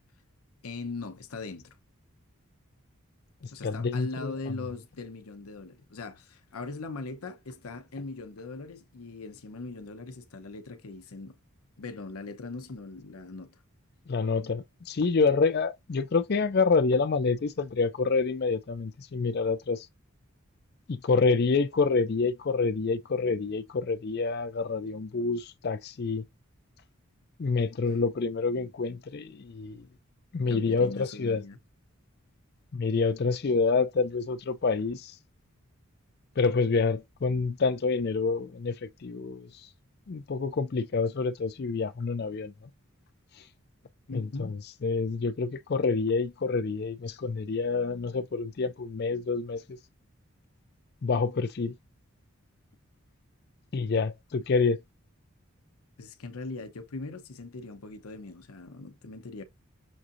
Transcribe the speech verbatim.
Eh, no, está dentro. O sea, Está está al lado dentro. de Ah, los del millón de dólares. O sea, abres la maleta, está el millón de dólares y encima del millón de dólares está la letra que dice no. Bueno, la letra no, sino la nota. la nota. Sí, yo, arre- ah, yo creo que agarraría la maleta y saldría a correr inmediatamente sin mirar atrás. Y correría y correría y correría y correría y correría, agarraría un bus, taxi, metro, lo primero que encuentre y me Aunque iría a otra tengas una ciudad. vida. Me iría a otra ciudad, tal vez a otro país, pero pues viajar con tanto dinero en efectivo es un poco complicado, sobre todo si viajo en un avión, ¿no? Ujú. Entonces yo creo que correría y correría y me escondería, no sé, por un tiempo, un mes, dos meses, bajo perfil y ya, ¿tú qué harías? Pues es que en realidad yo primero sí sentiría un poquito de miedo. O sea, no te mentiría.